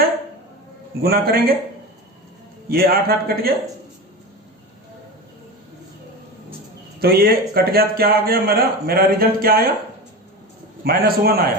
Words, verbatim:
गुना करेंगे, ये आठ आठ कट गया तो ये कट गया, क्या आ गया मेरा मेरा रिजल्ट क्या आया, माइनस वन आया।